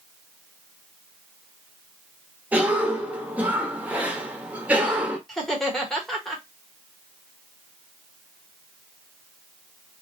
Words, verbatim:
(no speech)